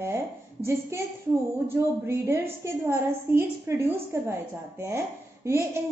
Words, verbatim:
है जिसके थ्रू जो ब्रीडर्स के द्वारा सीड्स प्रोड्यूस करवाए जाते हैं, ये